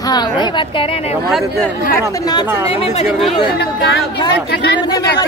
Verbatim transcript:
हाँ वही बात कह रहे हैं ना, भक्त नाचने में